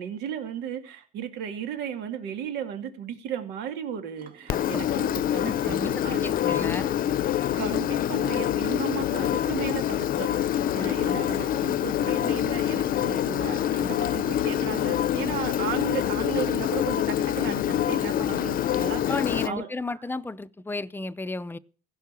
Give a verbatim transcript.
நெஞ்சில வந்து இருக்கிற இருதயம் வந்து வெளியில வந்து துடிக்கிற மாதிரி ஒரு எனக்கு வந்து தோணுச்சு. நீங்க சொன்னீங்க பாருங்க. கண்டிப்பா என் எங்க அம்மாவுக்கு அதுக்கு மேல சந்தோஷம். ஏன்னா எல்லாரும் என்னுடைய இதயம் சேர்றாங்க. ஏன்னா ஆண்கள் ஆண்கள் இருந்தப்போ கொஞ்சம் டக்கு டக்குன்னு அட்ஜஸ்ட் என்ன பண்ணலாம்னு சொல்லலாம். ஓ! நீங்க ரெண்டு அவ பேரும் மட்டும் தான் போட்டுருக்கு போயிருக்கீங்க பெரியவங்களுக்கு.